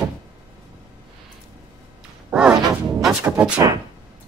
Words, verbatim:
Oh, dat is kapot zo.